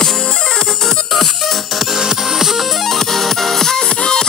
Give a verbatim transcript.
(no speech)